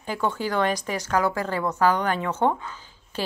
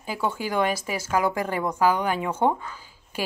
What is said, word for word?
he cogido este escalope rebozado de añojo, que